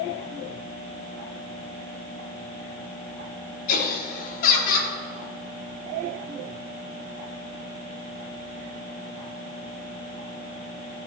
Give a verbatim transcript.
(no speech)